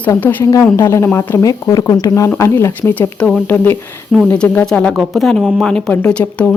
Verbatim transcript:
సంతోషంగా ఉండాలని మాత్రమే కోరుకుంటున్నాను అని లక్ష్మి చెప్తూ ఉంటుంది. నువ్వు నిజంగా చాలా గొప్పదానివమ్మా అని పండు చెప్తూ